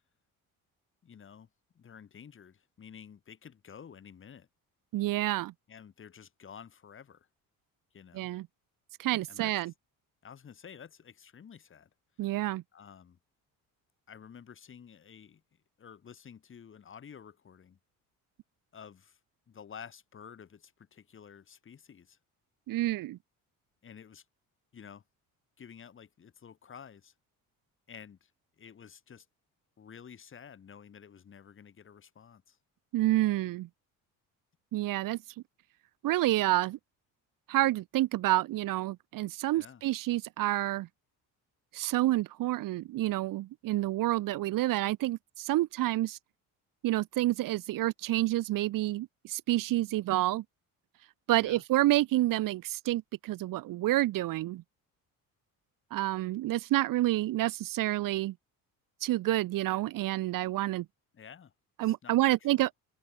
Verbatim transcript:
You know, they're endangered, meaning they could go any minute Yeah. and they're just gone forever, you know? Yeah. It's kinda And sad. that's I was gonna say, that's extremely sad. Yeah. Um, I remember seeing a or listening to an audio recording of the last bird of its particular species Mm. and it was, you know, giving out, like, its little cries, and it was just really sad knowing that it was never gonna get a response. Mm. Yeah, that's really, uh, hard to think about, you know, and some Yeah. species are so important, you know, in the world that we live in. I think sometimes, you know, things as the earth changes, maybe species evolve, but Yeah. if we're making them extinct because of what we're doing um, that's not really necessarily too good, you know, and I wanna I Yeah. w It's I not wanna think natural. o